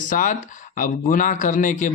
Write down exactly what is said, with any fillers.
साथ अब गुना करने के